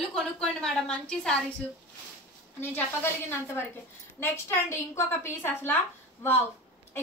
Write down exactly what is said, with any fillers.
కొనుక్కోండి మేడం, మంచి సారీస్. నేను చెప్పగలిగినంత వరకే. నెక్స్ట్ అండి ఇంకొక పీస్ అసలు వావ్